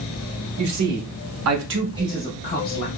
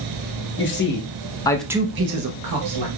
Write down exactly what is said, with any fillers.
You see, I've two pieces of cops left.